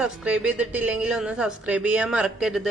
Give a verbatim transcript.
Subscribe ചെയ്തിട്ടില്ലെങ്കിൽ ഒന്ന് subscribe ചെയ്യാൻ മറക്കരുത്.